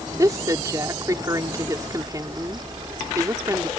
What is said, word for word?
"This," said Jack, recurring to his companion, "is a friend of